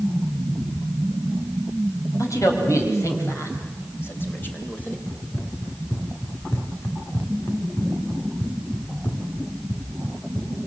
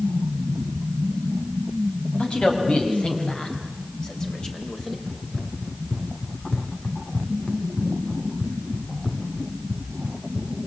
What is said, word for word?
"But you don't really think that," said Sir Richmond, with an